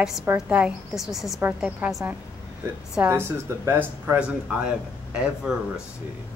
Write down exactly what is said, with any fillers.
wife's birthday. This was his birthday present. Th so this is the best present I have ever received.